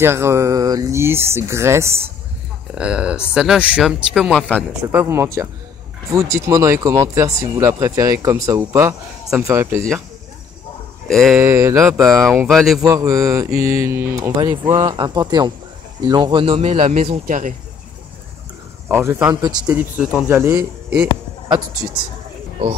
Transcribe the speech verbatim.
Euh, lisse, graisse. Euh, Celle-là, je suis un petit peu moins fan. Je vais pas vous mentir. Vous dites-moi dans les commentaires si vous la préférez comme ça ou pas. Ça me ferait plaisir. Et là, bah, on va aller voir euh, une, on va aller voir un panthéon. Ils l'ont renommé la Maison Carrée. Alors, je vais faire une petite ellipse de temps d'y aller et à tout de suite.